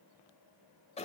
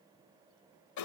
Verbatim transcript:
(no speech)